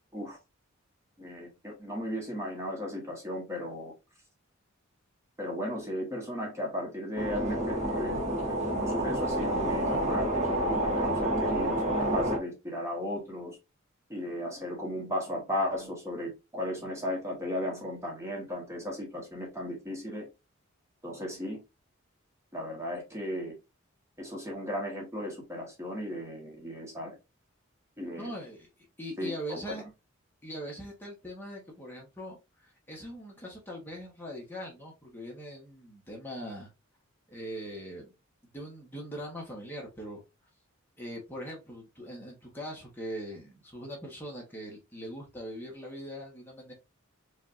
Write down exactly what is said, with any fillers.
Uf, eh, yo no me hubiese imaginado esa situación, pero, pero bueno, si hay personas que a partir de haber repetido un suceso así muy traumático, de los seres queridos, son capaces de inspirar a otros y de hacer como un paso a paso sobre cuáles son esas estrategias de afrontamiento ante esas situaciones tan difíciles, entonces sí, la verdad es que eso sí es un gran ejemplo de superación y de, y de, ¿sabes? Y No, de, eh, y, y a sí, veces, comprendo. y a veces está el tema de que, por ejemplo, ese es un caso tal vez radical, ¿no? Porque viene de un tema, eh, de un, de un drama familiar, pero, eh, por ejemplo, tú- en, en tu caso, que sos una persona que le gusta vivir la vida de una manera